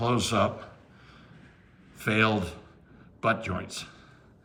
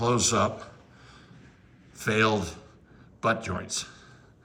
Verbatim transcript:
close up failed butt joints.